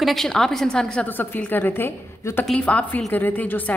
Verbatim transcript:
connection आप इस इंसान के साथ उस वक्त फील कर रहे थे, जो तकलीफ आप फील कर रहे थे, जो